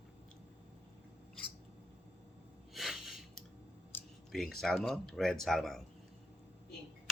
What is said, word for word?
Pink salmon, red salmon.